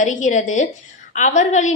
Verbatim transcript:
வருகிறது. அவர்களின்